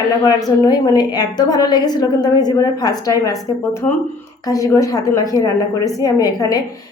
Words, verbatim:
রান্না করার জন্যই, মানে এত ভালো লেগেছিলো। কিন্তু আমি জীবনের ফার্স্ট টাইম আজকে প্রথম খাসির গোশ হাতে মাখিয়ে রান্না করেছি। আমি এখানে